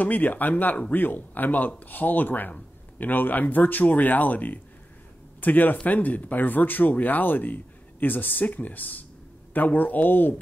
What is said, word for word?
media. I'm not real. I'm a hologram. You know, I'm virtual reality. To get offended by virtual reality is a sickness that we're all